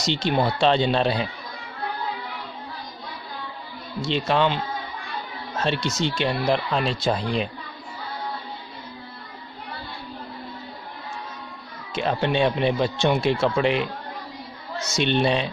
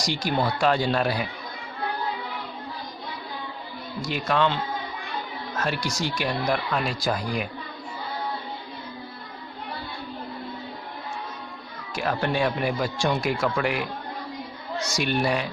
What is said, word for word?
किसी की मोहताज न रहें। ये काम हर किसी के अंदर आने चाहिए कि अपने अपने बच्चों के कपड़े सिल लें,